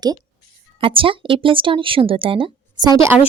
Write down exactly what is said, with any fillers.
আচ্ছা এই প্লেসটা অনেক সুন্দর তাই না? সাইডে আরো